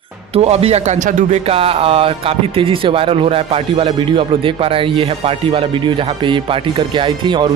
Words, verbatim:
तो अभी आकांक्षा दुबे का काफ़ी तेज़ी से वायरल हो रहा है पार्टी वाला वीडियो, आप लोग देख पा रहे हैं। ये है पार्टी वाला वीडियो जहाँ पे ये पार्टी करके आई थी और